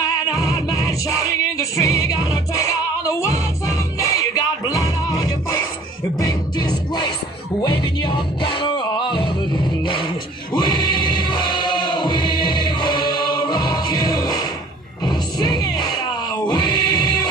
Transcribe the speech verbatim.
And hard man shouting in the street, you gotta take on the world someday. You got blood on your face, a big disgrace, waving your banner all over the place. We will, we will rock you. Sing it.